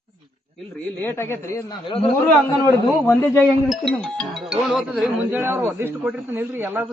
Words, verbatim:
ಇಲ್ರಿ ಲೇಟ್ ಆಗೈತ್ರಿ ಮೂರು ಅಂಗನವಾಡಿದು ಒಂದೇ ಜಾಗ ಹೆಂಗ್ ಇರ್ತೀರಿ ನೀವು ತಗೊಂಡ್ ಹೋಗ್ತದ್ರಿ ಮುಂಜಾನೆ ಅವ್ರು ಲಿಸ್ಟ್ ಕೊಟ್ಟಿರ್ತಾನೆ ಇಲ್ರಿ ಎಲ್ಲಾ